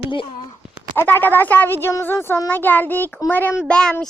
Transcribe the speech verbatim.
Evet arkadaşlar, videomuzun sonuna geldik. Umarım beğenmişsiniz.